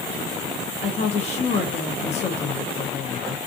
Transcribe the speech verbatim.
I felt assured that I consulted with her.